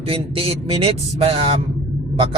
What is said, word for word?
twenty-eight minutes um, baka